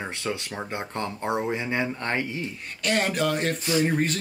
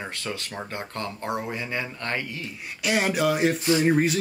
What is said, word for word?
So smart dot com, R O N N I E. And uh, if for any reason